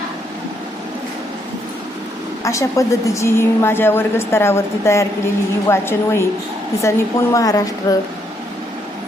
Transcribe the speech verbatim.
अशा पद्धतीची ही माझ्या वर्गस्तरावरती तयार केलेली ही वाचन वही, तिचा निपुण महाराष्ट्र